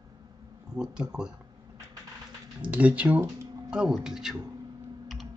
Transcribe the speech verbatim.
Вот такое. Для чего? А вот для чего.